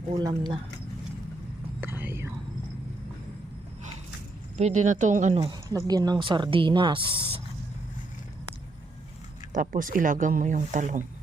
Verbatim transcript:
ulam na tayo. Pwede na tong ano, lagyan ng sardinas. Tapos ilagay mo yung talong.